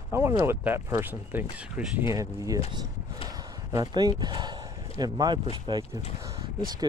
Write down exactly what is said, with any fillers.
I want to know what that person thinks Christianity is. And I think, in my perspective, this